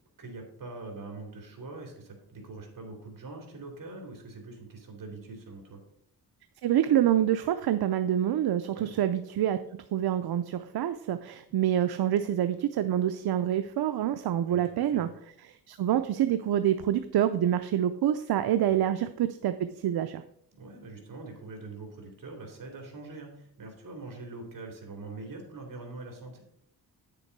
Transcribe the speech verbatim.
Qu'il y a pas, bah, un manque de choix? Est-ce que ça décourage pas beaucoup de gens à acheter local ou est-ce que c'est plus une question d'habitude selon toi? C'est vrai que le manque de choix freine pas mal de monde, surtout Ouais, ceux habitués à tout trouver en grande surface. Mais heu, changer ses habitudes, ça demande aussi un vrai effort, hein, ça en vaut la peine. effectivement. Souvent, tu sais, découvrir des producteurs ou des marchés locaux, ça aide à élargir petit à petit ses achats. Ouais, bah, justement, découvrir de nouveaux producteurs, bah, ça aide à changer, hein. Mais alors, tu vois, manger local, c'est vraiment meilleur pour l'environnement et la santé?